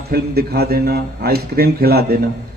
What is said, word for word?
Film दिखा देना, ice cream खिला देना।